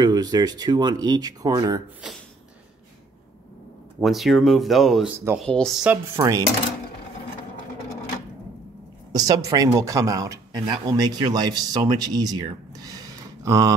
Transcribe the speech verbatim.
There's two on each corner. Once you remove those, the whole subframe, the subframe will come out, and that will make your life so much easier. Um,